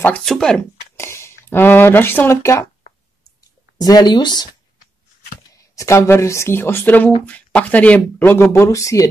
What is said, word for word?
fakt super. Uh, další samolepka. Zelius z Kaverských ostrovů. Pak tady je logo Borussie